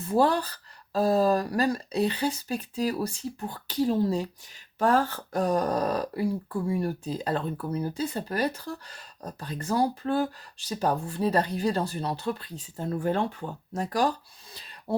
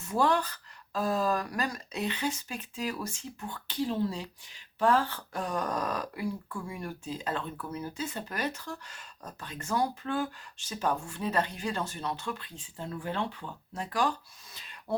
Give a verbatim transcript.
voir, heu, même et respecter aussi pour qui l'on est par, heu, une communauté. Alors une communauté, ça peut être, heu, par exemple, je sais pas, vous venez d'arriver dans une entreprise, c'est un nouvel emploi, d'accord?